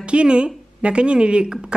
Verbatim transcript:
lakini na kenye nili